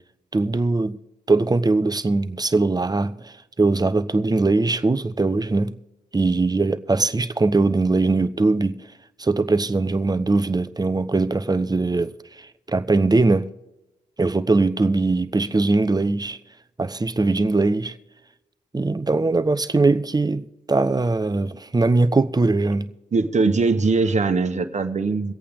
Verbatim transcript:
Tudo todo conteúdo, assim, celular, eu usava tudo em inglês, uso até hoje, né? E assisto conteúdo em inglês no YouTube. Se eu tô precisando de alguma dúvida, tem alguma coisa para fazer, para aprender, né? Eu vou pelo YouTube e pesquiso em inglês, assisto vídeo em inglês. E então é um negócio que meio que tá na minha cultura já, né? No teu dia a dia já, né? Já tá bem